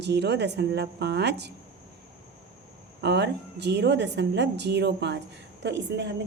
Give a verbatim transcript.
Zero दशमलव पाँच और जीरो दशमलव जीरो पाँच। तो इसमें हमें